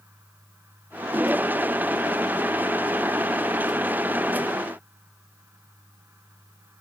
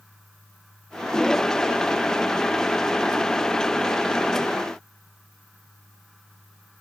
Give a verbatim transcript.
(no speech)